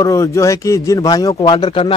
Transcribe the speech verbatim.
और जो है कि जिन भाइयों को ऑर्डर करना